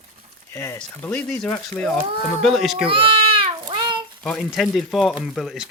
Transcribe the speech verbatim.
Yes, I believe these are actually a mobility scooter. Or intended for a mobility scooter.